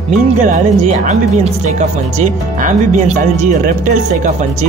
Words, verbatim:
மீன்கள் அழிஞ்சு amphibians take off வந்துச்சு, ஆம்பிபியன்ஸ் அழிஞ்சு ரெப்டைல்ஸ் டேக் ஆஃப் வந்துச்சு,